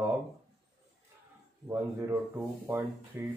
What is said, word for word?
log one oh two point three